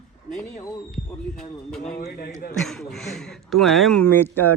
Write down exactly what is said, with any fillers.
ਨਹੀਂ ਨਹੀਂ ਉਹ ਉਰਲੀ ਸਾਈਡ ਹੁੰਦਾ ਤੂੰ ਐ